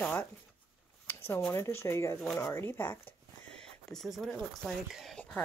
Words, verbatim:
shot. So I wanted to show you guys one already packed. This is what it looks like.